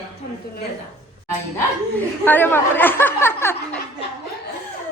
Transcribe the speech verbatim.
अरे बापरे